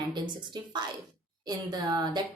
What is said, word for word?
nineteen sixty-five. In the that